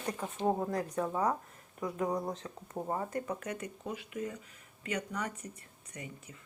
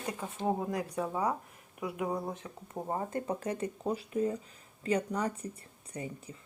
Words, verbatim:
Пакетика свого не взяла, тож довелося купувати. Пакетик коштує п'ятнадцять центів.